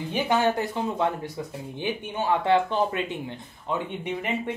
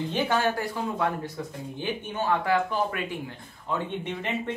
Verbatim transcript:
ये कहा जाता है, इसको हम लोग बाद में डिस्कस करेंगे। ये तीनों आता है आपका ऑपरेटिंग में, और ये डिविडेंड पे